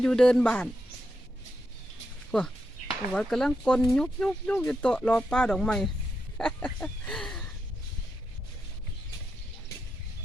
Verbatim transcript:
อยู่เดินบ้านว้าวัดกำลังกลนยุกยุกยุกอยู่โต๊ะรอป้าดอกไม้